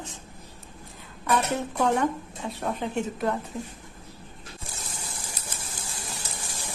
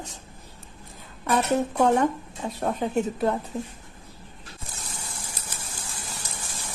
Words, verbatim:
Apple, কলা আর শসা খেজুর তো আছে।